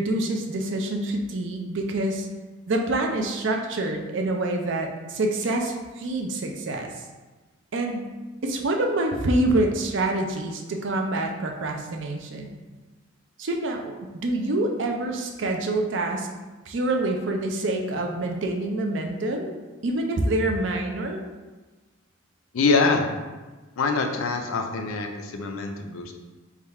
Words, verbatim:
reduces decision fatigue because the plan is structured in a way that success feeds success. And it's one of my favorite strategies to combat procrastination. So now, do you ever schedule tasks purely for the sake of maintaining momentum, even if they're minor? Yeah, minor tasks often act as a momentum boost.